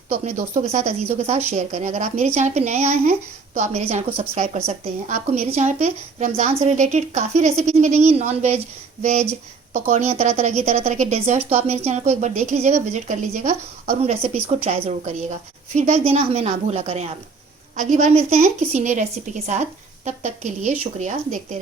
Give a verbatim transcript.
तो अपने दोस्तों के साथ, अजीज़ों के साथ शेयर करें। अगर आप मेरे चैनल पे नए आए हैं तो आप मेरे चैनल को सब्सक्राइब कर सकते हैं। आपको मेरे चैनल पे रमज़ान से रिलेटेड काफ़ी रेसिपीज़ मिलेंगी, नॉन वेज, वेज, पकौड़ियाँ, तरह तरह की तरह तरह के डेजर्ट्स। तो आप मेरे चैनल को एक बार देख लीजिएगा, विजिट कर लीजिएगा और उन रेसिपीज़ को ट्राई ज़रूर करिएगा। फीडबैक देना हमें ना भूला करें आप। अगली बार मिलते हैं किसी नई रेसिपी के साथ, तब तक के लिए शुक्रिया। देखते